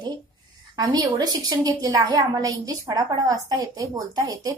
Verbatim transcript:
आम्ही एवढं शिक्षण घेतलेलं आहे, आम्हाला इंग्लिश फडाफडा वाचता येते, बोलता येते,